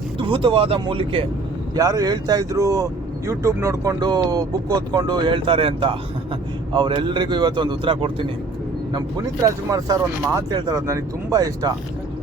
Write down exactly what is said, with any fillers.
ಅದ್ಭುತವಾದ ಮೂಲಿಕೆ. ಯಾರು ಹೇಳ್ತಾ ಇದ್ರು ಯೂಟ್ಯೂಬ್ ನೋಡಿಕೊಂಡು ಬುಕ್ ಓದ್ಕೊಂಡು ಹೇಳ್ತಾರೆ ಅಂತ, ಅವರೆಲ್ಲರಿಗೂ ಇವತ್ತೊಂದು ಉತ್ತರ ಕೊಡ್ತೀನಿ. ನಮ್ಮ ಪುನೀತ್ ರಾಜ್ಕುಮಾರ್ ಸರ್ ಒಂದು ಮಾತು ಹೇಳ್ತಾರೆ, ಅದು ನನಗೆ ತುಂಬ ಇಷ್ಟ.